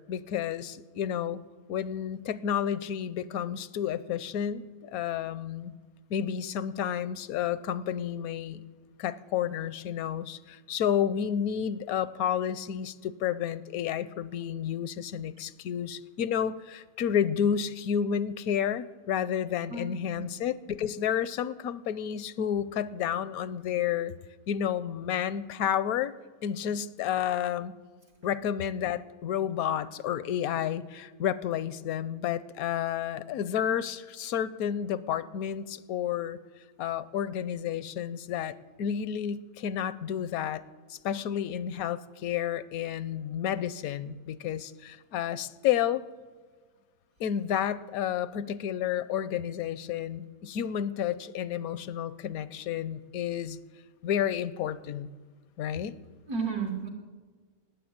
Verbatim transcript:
because you know when technology becomes too efficient, um, maybe sometimes a company may cut corners, you know. So we need uh, policies to prevent AI for being used as an excuse, you know, to reduce human care rather than enhance it, because there are some companies who cut down on their, you know, manpower and just um, recommend that robots or A I replace them. But uh, there's certain departments or uh, organizations that really cannot do that, especially in healthcare and medicine, because uh, still in that uh, particular organization, human touch and emotional connection is very important, right? Mm-hmm.